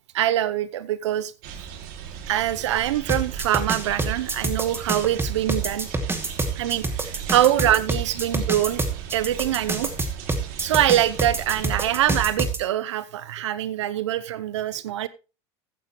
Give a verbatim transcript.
I love it because as I'm from farmer background, I know how it's been done. I mean, how ragi's been grown, everything I know. So I like that, and I have habit uh, have having ragi ball from the small.